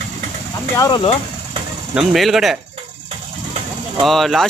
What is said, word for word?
ನಮ್ದು ಯಾವ ರೋಲು? ನಮ್ಮ ಮೇಲ್ಗಡೆ ಲಾಸ್ಟ್